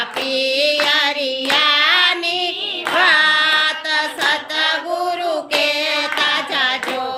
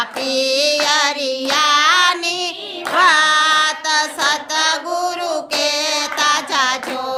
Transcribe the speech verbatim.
પિયરિયાની વાત સતગુરુ કેતા જાજો.